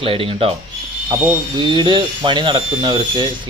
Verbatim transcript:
Sliding കേട്ടോ. അപ്പോൾ വീട് പണി നടക്കുന്നവർക്ക്